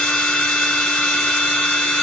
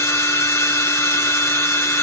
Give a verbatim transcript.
(no speech)